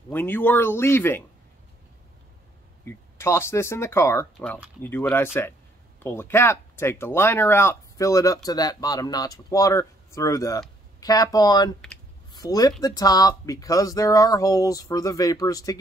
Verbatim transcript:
when you are leaving, you toss this in the car. Well, you do what I said. Pull the cap, take the liner out, fill it up to that bottom notch with water, throw the cap on, flip the top because there are holes for the vapors to